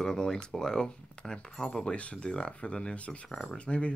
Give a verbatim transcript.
on the links below. I probably should do that for the new subscribers. Maybe